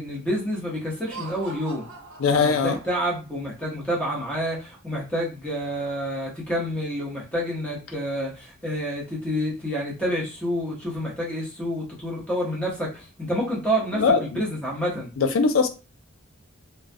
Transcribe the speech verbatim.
ان البيزنس ما بيكسبش من اول يوم، محتاج تعب ومحتاج متابعه معاه ومحتاج تكمل ومحتاج انك يعني تتابع السوق وتشوف محتاج ايه السوق وتطور من نفسك. انت ممكن تطور من نفسك بالبيزنس عامه. ده في ناس اصلا